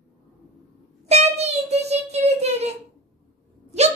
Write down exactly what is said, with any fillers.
Ben de iyiyim, teşekkür ederim. Yok